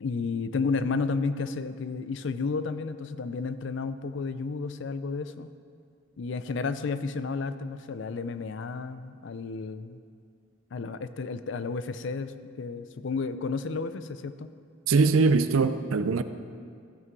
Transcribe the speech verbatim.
Y tengo un hermano también que hace, que hizo judo también, entonces también he entrenado un poco de judo, sé algo de eso. Y en general soy aficionado a las artes marciales, al M M A, al, a, la, este, el- a la U F C, que supongo que conocen la U F C, ¿cierto? Sí, sí, he visto algunas.